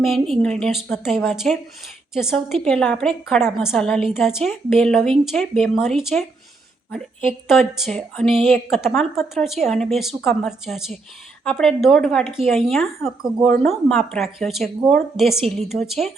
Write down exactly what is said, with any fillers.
Main ingredients બતાવ્યા છે। જે સૌથી પહેલાં આપણે ખડા મસાલા લીધા છે, બે લવિંગ છે, બે મરી છે, અને એક તજ છે, અને એક તમાલપત્ર છે, અને બે સૂકા મરચાં છે। આપણે દોઢ વાટકી અહીંયા ગોળનો માપ રાખ્યો છે। ગોળ દેશી લીધો છે